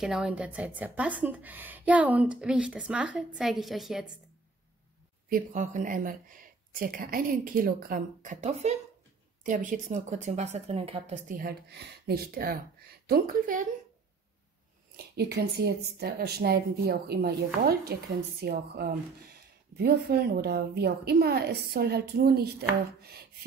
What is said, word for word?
genau in der Zeit sehr passend. Ja, und wie ich das mache, zeige ich euch jetzt. Wir brauchen einmal ca. ein Kilogramm Kartoffeln. Die habe ich jetzt nur kurz im Wasser drinnen gehabt, dass die halt nicht äh, dunkel werden. Ihr könnt sie jetzt äh, schneiden, wie auch immer ihr wollt. Ihr könnt sie auch ähm, würfeln oder wie auch immer. Es soll halt nur nicht äh,